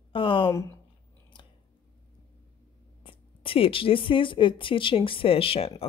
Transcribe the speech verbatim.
um, teach. This is a teaching session.